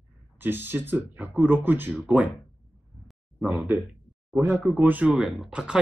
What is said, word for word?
実質ひゃくろくじゅうごえん。なので、ごひゃくごじゅうえんの高い